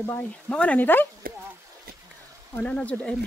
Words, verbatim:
Bay, mau na ni tay? O na na jud ay.